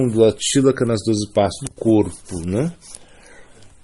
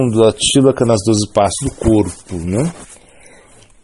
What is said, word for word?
das sílabas nas doze partes do corpo, né?